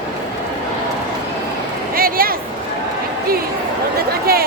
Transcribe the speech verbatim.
Elias, aquí, donde traje.